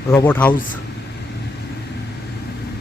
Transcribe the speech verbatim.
Robot house.